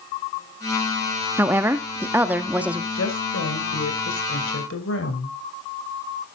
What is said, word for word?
However, the other was as... Just then, Beatrice entered the room.